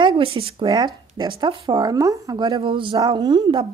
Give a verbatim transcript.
Pego esse square desta forma, agora eu vou usar um da